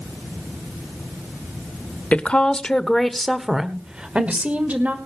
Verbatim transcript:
It caused her great suffering, and seemed not